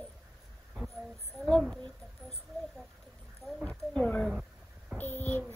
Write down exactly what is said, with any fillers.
I will celebrate the person I hope to become tomorrow. Amen.